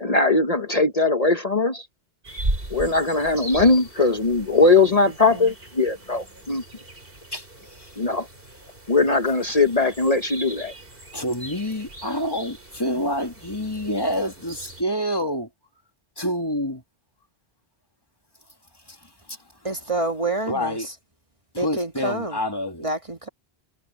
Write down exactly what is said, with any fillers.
And now you're going to take that away from us? We're not going to have no money because oil's not popping? Yeah, no. Mm-hmm. No. We're not going to sit back and let you do that. To me, I don't feel like he has the skill to... It's the awareness. Like, it can come. Out of it. That can come.